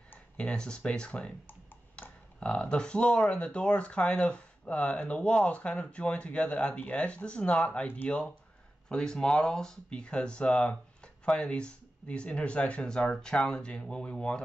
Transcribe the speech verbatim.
He answers Space Claim. Uh, the floor and the doors kind of, uh, and the walls kind of join together at the edge. This is not ideal for these models because uh, finding these, these intersections are challenging when we want